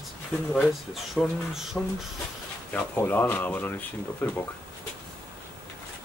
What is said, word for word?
Ich bin dreißig, schon, schon. Ja, Paulaner, aber noch nicht den Doppelbock.